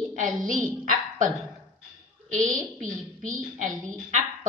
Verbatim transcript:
L E apple, A P P L E apple.